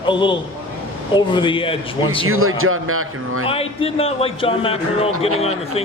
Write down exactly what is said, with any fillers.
a little over the edge once you, in a while. You like John McEnroe. I did not like John McEnroe getting on the thing.